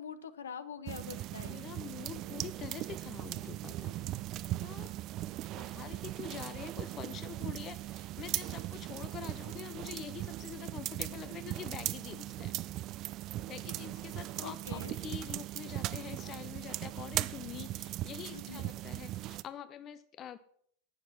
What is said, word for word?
Mood तो खराब हो गया अगर मेरा मूड पूरी तरह से खराब हो चुका था। बाहर ही क्यों जा रहे हैं, कोई फंक्शन थोड़ी है, मैं जस्ट सबको छोड़ कर आ जाऊँगी और मुझे यही सबसे ज़्यादा कंफर्टेबल लग रहा है क्योंकि बैगी जीन्स है। बैगी जीन्स के साथ क्रॉप टॉप की लुक में जाते हैं, स्टाइल में जाते हैं, अकॉर्डिंग टू मी यही अच्छा लगता है। अब वहाँ पे मैं